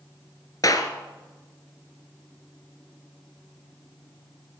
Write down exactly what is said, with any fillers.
(no speech)